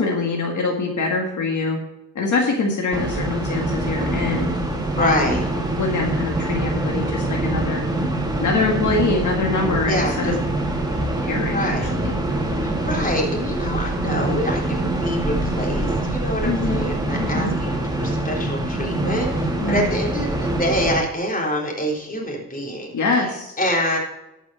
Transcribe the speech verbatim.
Ultimately, you know, it'll be better for you, and especially considering the circumstances you're in, um, Right. with them kind of treating everybody just like another another employee, another number Yeah, instead just of caring, right. actually. Right, and you know, I know I can be replaced, you know what I'm saying? I'm not asking for special treatment, but at the end of the day, I am a human being. Yes. And